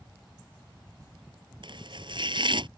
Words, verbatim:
(no speech)